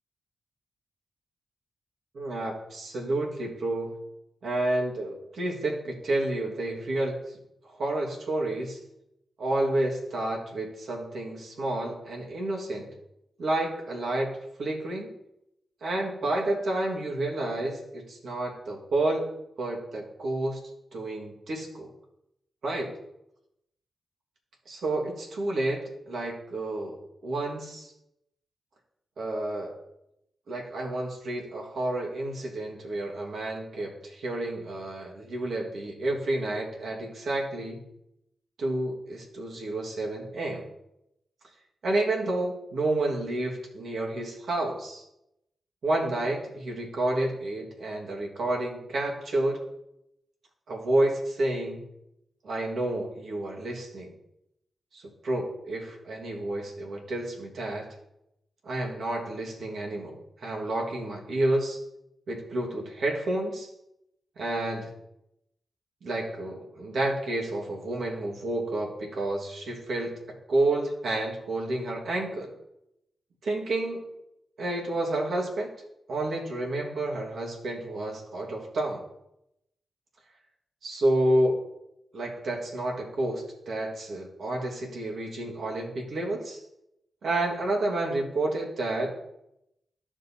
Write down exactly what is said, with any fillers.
Absolutely, bro. And uh, please let me tell you, the real horror stories always start with something small and innocent, like a light flickering. And by the time you realize it's not the bulb, but the ghost doing disco, right? So it's too late. Like uh, once, uh, like I once read a horror incident where a man kept hearing a lullaby every night at exactly two is to zero seven a m. And even though no one lived near his house, one night he recorded it, and the recording captured a voice saying, "I know you are listening." So, bro, if any voice ever tells me that, I am not listening anymore. I am locking my ears with Bluetooth headphones, and like uh, in that case of a woman who woke up because she felt a cold hand holding her ankle, thinking uh, it was her husband, only to remember her husband was out of town. So, like, that's not a ghost, that's uh, audacity reaching Olympic levels. And another man reported that